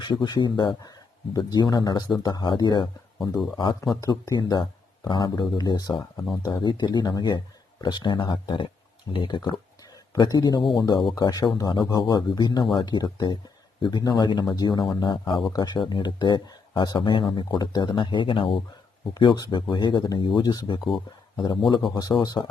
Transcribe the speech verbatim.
ಖುಷಿ ಖುಷಿಯಿಂದ ಜೀವನ ನಡೆಸಿದಂಥ ಹಾದಿಯ ಒಂದು ಆತ್ಮತೃಪ್ತಿಯಿಂದ ಪ್ರಾಣ ಬಿಡೋದು ಲೇಸ ಅನ್ನುವಂಥ ರೀತಿಯಲ್ಲಿ ನಮಗೆ ಪ್ರಶ್ನೆಯನ್ನು ಹಾಕ್ತಾರೆ ಲೇಖಕರು. ಪ್ರತಿದಿನವೂ ಒಂದು ಅವಕಾಶ, ಒಂದು ಅನುಭವ ವಿಭಿನ್ನವಾಗಿ ಇರುತ್ತೆ, ವಿಭಿನ್ನವಾಗಿ ನಮ್ಮ ಜೀವನವನ್ನು ಆ ಅವಕಾಶ ನೀಡುತ್ತೆ, ಆ ಸಮಯ ನಮಗೆ ಕೊಡುತ್ತೆ. ಅದನ್ನು ಹೇಗೆ ನಾವು ಉಪಯೋಗಿಸ್ಬೇಕು, ಹೇಗೆ ಅದನ್ನು ಯೋಜಿಸಬೇಕು, ಅದರ ಮೂಲಕ ಹೊಸ ಹೊಸ